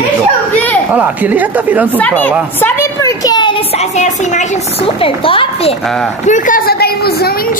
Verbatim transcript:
Deixa eu ver. Olha lá, aquele já tá virando tudo sabe, pra lá. Sabe por que eles fazem essa imagem super top? Ah. Por causa da ilusão em